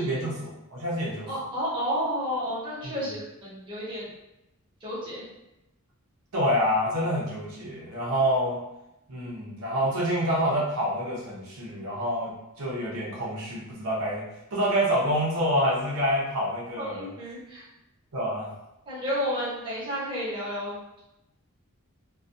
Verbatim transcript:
连就死，我相信连就死。哦哦哦哦，那确实可能有一点纠结。对啊，真的很纠结。然后，嗯，然后最近刚好在跑那个程序，然后就有点空虚，不知道该不知道该找工作还是该跑那个，对吧？感觉我们等一下可以聊聊